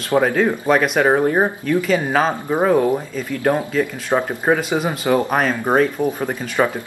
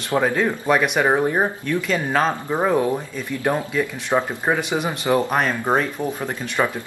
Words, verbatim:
It's what I do. Like I said earlier, you cannot grow if you don't get constructive criticism, so I am grateful for the constructive